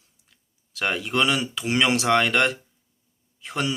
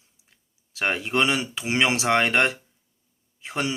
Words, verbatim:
자, 이거는 동명사가 아니라 현